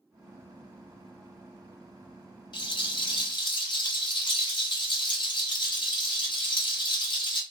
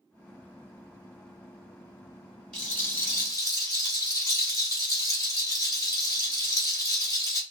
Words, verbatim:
(no speech)